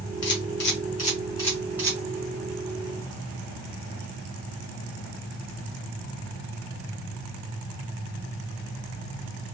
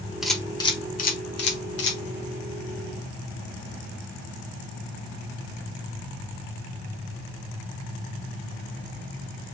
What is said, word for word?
(no speech)